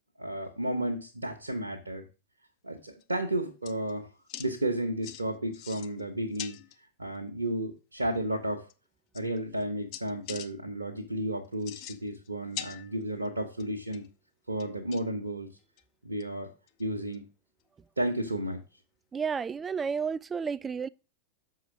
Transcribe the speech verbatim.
uh, moments that's a matter. Uh, thank you uh, discussing this topic from the beginning. Um, you shared a lot of real-time example and logically approach to this one and gives a lot of solution for the modern goals we are using. Thank you so much. Yeah, even I also like really